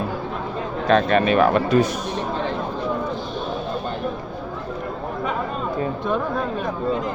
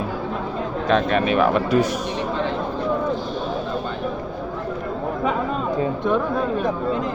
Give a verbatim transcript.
kakekne Pak Wedhus. Oke.